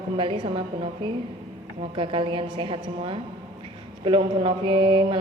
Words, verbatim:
Kembali sama Bu Novi, semoga kalian sehat semua. Sebelum Bu Novi